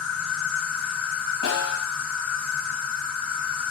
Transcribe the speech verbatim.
(no speech)